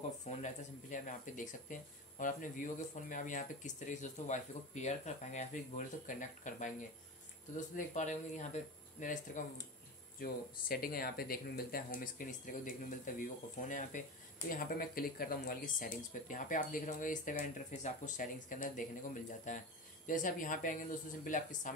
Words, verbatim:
का फ़ोन रहता है सिंपली आप यहाँ पे देख सकते हैं। और अपने वीवो के फ़ोन में आप यहाँ पे किस तरीके से दोस्तों वाईफाई को पेयर कर पाएंगे या फिर बोले तो कनेक्ट कर पाएंगे। तो दोस्तों देख पा रहे होंगे यहाँ पे मेरा इस तरह का जो सेटिंग है यहाँ पे देखने को मिलता है, होम स्क्रीन इस तरह को देखने को मिलता है, वीवो का फ़ोन है यहाँ पे। तो यहाँ पे मैं क्लिक करता हूँ मोबाइल की सेटिंग्स पे, तो यहाँ पे आप देख रहे होंगे इस तरह का इंटरफेस आपको सेटिंग्स के अंदर देखने को मिल जाता है। जैसे आप यहाँ पे आएंगे दोस्तों सिंपली आपके सामने